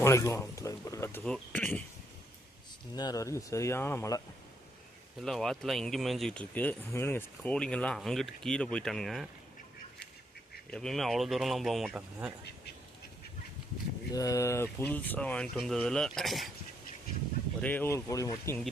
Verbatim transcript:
வணக்கம் வரமத்துல்லாஹி வபரகாத்துஹு. சின்ன வரைக்கும் சரியான மழை, எல்லாம் வாத்துலாம் இங்கே மேய்ஞ்சிக்கிட்டு இருக்கு. இவனுங்க கோழிங்கெல்லாம் அங்கிட்டு கீழே போயிட்டானுங்க. எப்பயுமே அவ்வளோ தூரம்லாம் போக மாட்டாங்க. இந்த புதுசாக வாங்கிட்டு வந்ததில் ஒரே ஒரு கோழி மட்டும் இங்கே